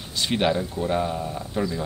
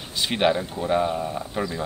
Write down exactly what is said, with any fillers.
sfidare ancora, perlomeno